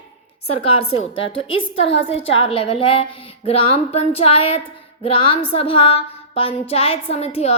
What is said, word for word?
सरकार से होता है। तो इस तरह से चार लेवल है, ग्राम पंचायत, ग्राम सभा, पंचायत समिति और